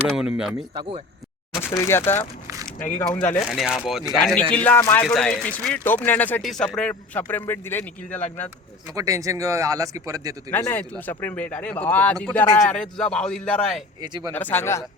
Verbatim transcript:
म्हणून आम्ही टाकू काय मस्तपैकी आता मॅगी खाऊन झाले आणि हा बहुत निखिलला माझ्याकडून पिशवी टोप नेण्यासाठी सपरेट सप्रेम भेट दिले निखिलच्या लग्नात. नको टेन्शन आलास की परत देतो. नाही नाही तू सप्रेम भेट. अरे भावा दिलदार आहे. अरे तुझा भाव दिलदार आहे याची पण सांगा.